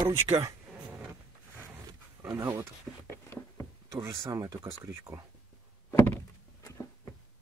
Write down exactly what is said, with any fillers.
Ручка. Она вот то же самое, только с крючком.